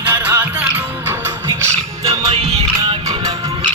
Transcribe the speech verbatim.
రాతను విక్షిప్తమై